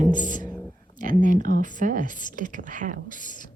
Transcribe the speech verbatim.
And then our first little house.